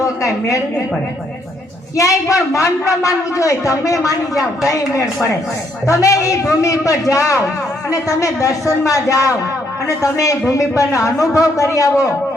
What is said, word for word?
કઈ મેળ નહીં પડે, ક્યાંય પણ મન ન માનવું જોઈએ, તમે માની જાઓ કઈ મેળ પડે। તમે એ ભૂમિ પર જાઓ અને તમે દર્શનમાં જાઓ અને તમે એ ભૂમિ પર અનુભવ કરી આવો।